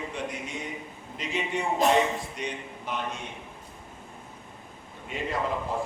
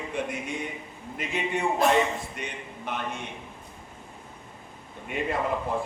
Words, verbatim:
कधीही negative vibes देत नाही, नेहमी आम्हाला पॉझिटिव्ह